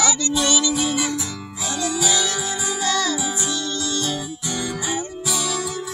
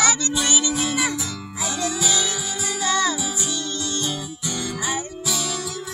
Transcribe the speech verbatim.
I've been waiting in the, I've been waiting in the love team.